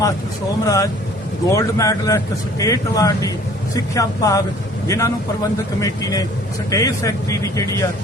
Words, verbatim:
master Somraj gold medallist state awardee ਸਿੱਖਿਆ ਵਿਭਾਗ, ਜਿਨ੍ਹਾਂ ਨੂੰ ਪ੍ਰਬੰਧਕ ਕਮੇਟੀ ਨੇ ਸਟੇਟ ਸੈਕਟਰੀ ਦੀ ਜਿਹੜੀ ਆ